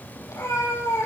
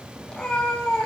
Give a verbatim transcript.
(no speech)